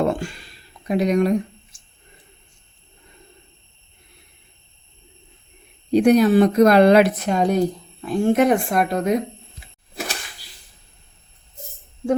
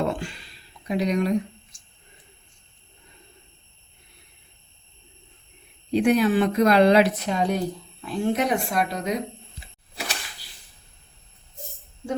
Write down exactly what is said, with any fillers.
കണ്ടില്ലേ നിങ്ങൾ? ഇത് നമുക്ക് വെള്ളം അടിച്ചാലേ ഭയങ്കര രസമാട്ടോ. ഇത് ഇത്